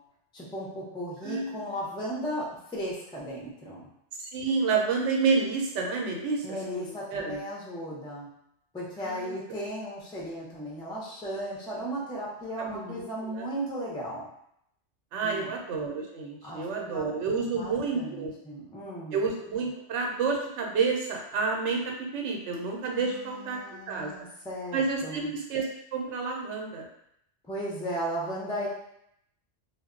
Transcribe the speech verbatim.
Tipo um pupurri com lavanda fresca dentro. Sim, lavanda e melissa, não é melissa, se não me Melissa também engano? ajuda, porque Ah, aí então. tem um cheirinho também relaxante, aromaterapia é uma coisa Caminho, né. muito legal. Ah, eu Hum. adoro gente, eu adoro. Ajuda Eu uso muito bastante. eu Hum. uso muito pra dor de cabeça a menta piperita, eu nunca deixo faltar aqui em casa. Ah, Mas eu sempre certo. esqueço de comprar lavanda. Pois é, a lavanda é